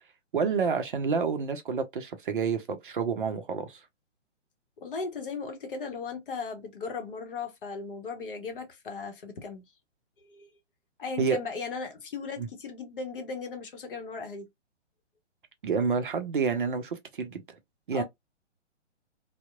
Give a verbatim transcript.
والّا عشان لقوا الناس كلّها بتشرب سجاير فبيشربوا معاهم وخلاص؟ والله أنت زي ما قُلت كده، اللي هو أنت بتجرّب مرّة فالموضوع بيعجبك ف فبتكمّل. أيًا هي كان بقى، يعني أنا في ولاد إمم. كتير جدًا، جدًا، جدًا بيشربوا سجاير من ورا أهاليهم. ج أمّا لحد يعني أنا باشوف كتير جدًا، يعني آه.